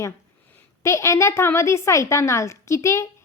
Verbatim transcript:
ਤੇ ਇਹਨਾਂ ਥਾਵਾਂ ਦੀ ਸਹਾਇਤਾ ਨਾਲ ਕਿਤੇ